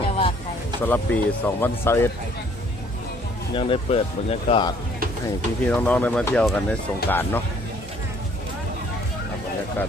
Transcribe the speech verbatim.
สำหรับปีสองพันยี่สิบเอ็ดยังได้เปิดบรรยากาศให้พี่ๆน้องๆได้มาเที่ยวกันในสงกรานต์เนาะบรรยากาศ